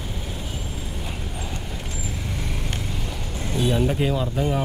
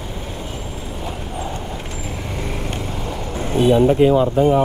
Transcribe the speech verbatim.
ఈ ఎండకి ఏం అర్థం కావట్లేదు.